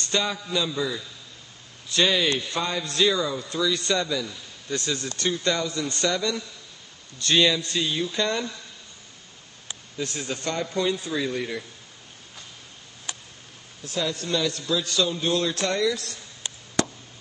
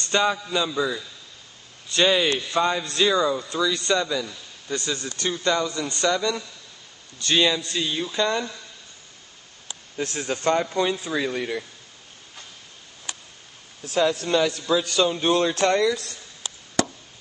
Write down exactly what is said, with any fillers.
Stock number J five zero three seven. This is a two thousand seven G M C Yukon. This is a five point three liter. This has some nice Bridgestone Dueler tires.